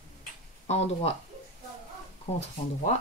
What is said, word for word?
endroit contre endroit.